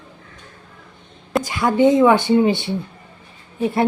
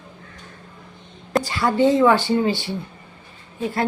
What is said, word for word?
ছাদেই washing machine, এখানে